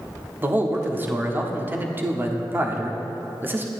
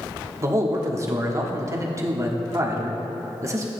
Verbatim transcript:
The whole work of the store is often attended to by the proprietor. This is